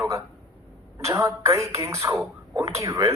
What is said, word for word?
होगा, जहां कई किंग्स को उनकी वेल्थ